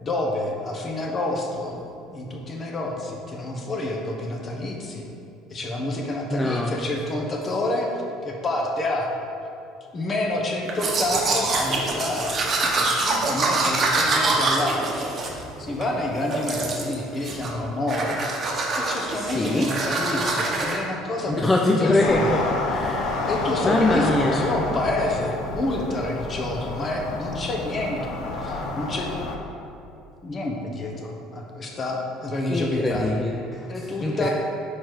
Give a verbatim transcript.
dove a fine agosto in tutti i negozi tirano fuori gli addobbi natalizi e c'è la musica natalizia, no. C'è il contatore che parte a meno centottanta, si va nei grandi magazzini, io li chiamano Moro, e c'è una cosa no, ti prego. E tu stai in un paese ultra religioso, ma non c'è niente, non c'è niente dietro a questa religiosità. È tutta